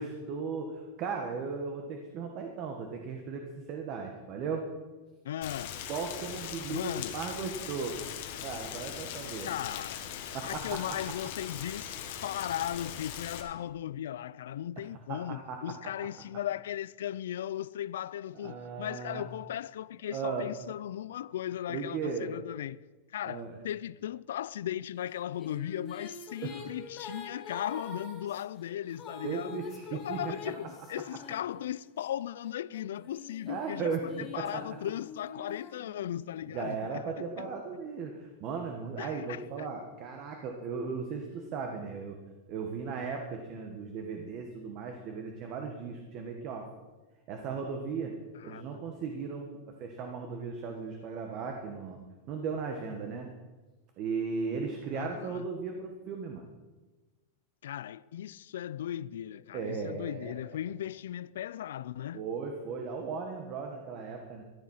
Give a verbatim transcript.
Estou... Cara, eu, eu vou ter que te perguntar então, vou ter que responder com sinceridade, valeu? Ah, Qual filme de Bruno mano, mais gostou? Cara, agora eu quero saber. cara, a que eu mais gostei disparado, que foi a da rodovia lá, cara. Não tem como. Os caras em cima daqueles caminhão, os trem batendo tudo. Mas, cara, eu Ah, confesso que eu fiquei só ah, pensando numa coisa o naquela cena quê? também. Cara, Ah, teve tanto acidente naquela rodovia, mas sempre tinha carro andando do lado deles, tá ligado? sempre Eu tava tipo, tinha. esses carros estão spawnando aqui, não é possível, porque já foi ter parado o trânsito há quarenta anos, tá Já ligado? era pra ter parado mesmo. Mano, aí, vou te falar. Caraca, eu, eu não sei se tu sabe, né? Eu, eu vi na época, tinha dos D V Ds e tudo mais. O D V D tinha vários discos, tinha meio que, ó. Essa rodovia, eles não conseguiram fechar uma rodovia dos Estados Unidos para gravar, que não, não deu na agenda, né? E eles criaram essa rodovia pro filme, mano. Cara, isso é doideira, cara, isso é doideira. É. Foi um investimento pesado, né? Foi, foi. Da Warner Bros. Naquela época, né?